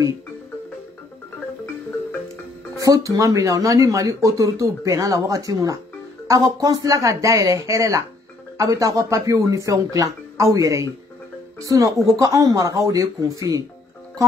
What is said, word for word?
Faut tout le monde on a ni mali autorité bena la wakati muna ava consulat ka daire here la abeta ko papier ou ni fait un clan aw yere sinon ou ko on maraka ou de confie